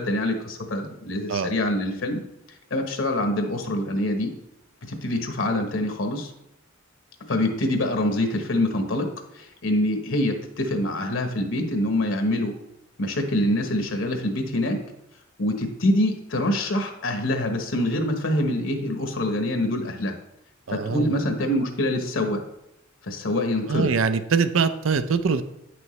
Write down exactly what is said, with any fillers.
يعني قصة آه. سريعًا للفيلم، لمّا بتشتغل عند الأسرة الغنية دي، بتبتدي تشوف عالم تاني خالص، فبيبتدي بقى رمزية الفيلم تنطلق، إن هي بتتفق مع أهلها في البيت إن هم يعملوا مشاكل للناس اللي شغالة في البيت هناك، وتبتدي ترشّح أهلها بس من غير ما تفهّم الإيه، الأسرة الغنية إن دول أهلها، فتقول آه. مثلًا تعمل مشكلة للسواق، فالسواق آه، ينطرد. يعني ابتدت بقى ت تطرد